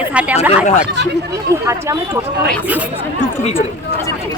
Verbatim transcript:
হাটে আমরা হাঁটছি হাঁটছি আমরা টোটো করে